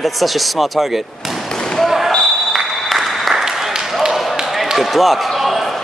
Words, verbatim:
That's such a small target. Good block.